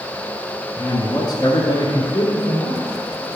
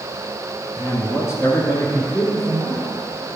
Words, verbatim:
And once everybody concluded